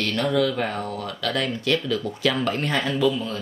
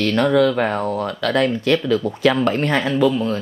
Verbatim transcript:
thì nó rơi vào ở đây mình chép được một trăm bảy mươi hai album mọi người.